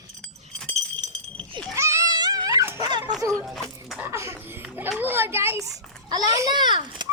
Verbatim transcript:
Hello guys. Ala na.